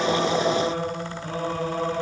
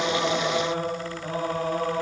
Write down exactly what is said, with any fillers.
(no speech)